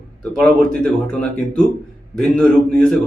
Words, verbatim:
তো পরবর্তীতে ঘটনা কিন্তু ভিন্ন রূপ নিয়েছে।